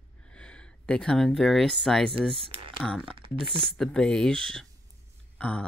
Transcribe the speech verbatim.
They come in various sizes. Um, this is the beige. Uh,